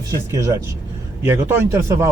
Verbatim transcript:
wszystkie rzeczy. Jego to interesowało.